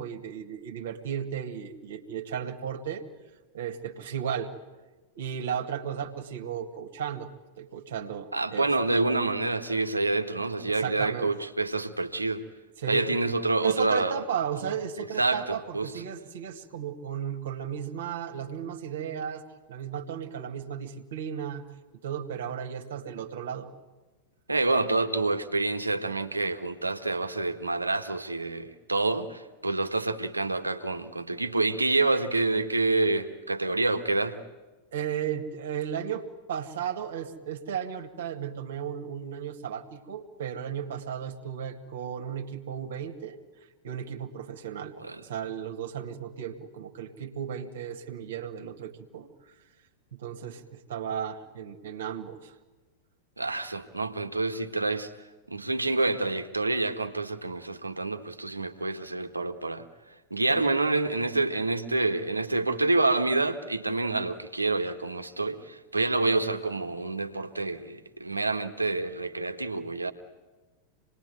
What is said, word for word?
y, y, y divertirte y, y, y echar deporte, este, pues igual. Y la otra cosa, pues sigo coachando, estoy coachando. Ah, bueno, de alguna manera sigues allá adentro, ¿no? O sea, si ya de coach, está súper chido. Sí. Ahí tienes otro, es otra... otra etapa, o sea, es otra Exacto, etapa porque justo. sigues, sigues como con, con la misma, las mismas ideas, la misma tónica, la misma disciplina y todo, pero ahora ya estás del otro lado. Eh, bueno, toda tu experiencia también que juntaste a base de madrazos y de todo, pues lo estás aplicando acá con, con tu equipo. ¿Y qué llevas? ¿Qué, ¿De qué categoría o qué edad? Eh, el año pasado, este año ahorita me tomé un, un año sabático, pero el año pasado estuve con un equipo U veinte y un equipo profesional, o sea, los dos al mismo tiempo, como que el equipo U veinte es semillero del otro equipo, entonces estaba en, en ambos. Ah, no, pues entonces sí traes pues, un chingo de trayectoria, ya con todo eso que me estás contando, pues tú sí me puedes hacer el paro para guiarme, ¿no? en, este, en, este, en este deporte, digo, a mi edad y también a lo que quiero, ya como estoy, pues ya lo voy a usar como un deporte meramente recreativo, pues ya